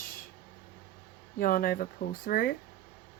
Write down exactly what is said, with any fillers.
yarn over, pull through,